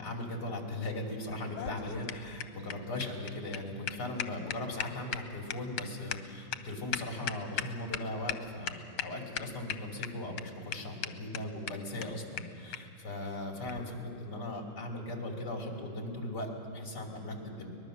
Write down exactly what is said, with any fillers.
اعمل جدول على التلاجة دي بصراحه جديده عليا، ما جربتهاش قبل كده يعني. كنت فعلا بجرب ساعات اعمل على التليفون، بس التليفون بصراحه بشوف ان هو بيضيع وقت، اوقات كتير اصلا مش بمسكه او مش بخش على التطبيق وبنساه اصلا. ففعلا فكره ان انا اعمل جدول كده واحطه قدامي طول الوقت بحس ان انا مرتب